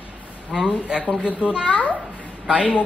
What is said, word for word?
হুম এখন কিন্তু টাইম